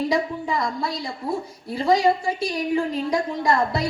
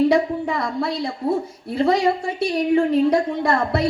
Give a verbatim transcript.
నిండకుండా అమ్మాయిలకు ఇరవై ఒకటి ఏండ్లు నిండకుండా అబ్బాయి